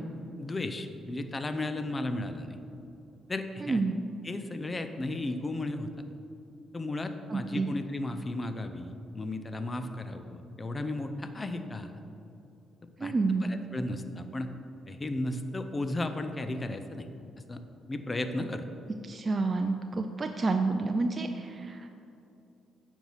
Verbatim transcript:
द्वेष म्हणजे त्याला मिळालं आणि मला मिळालं नाही. तर ह्या हं. हे सगळे आहेत ना, हे इगोमुळे होतात. तर मुळात माझी अगदीच. कोणीतरी माफी मागावी, मग मी त्याला माफ करावं, एवढा मी मोठा आहे का? तर वाटतं हं. बऱ्याच वेळा नसतं. पण हे नसतं ओझं आपण कॅरी करायचं नाही, असं मी प्रयत्न करतो. छान. खूपच छान बोलला. म्हणजे